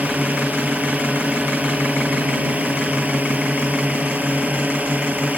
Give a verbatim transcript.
(no speech)